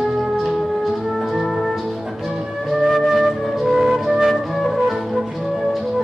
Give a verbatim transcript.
(no speech)